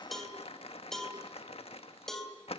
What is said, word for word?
(no speech)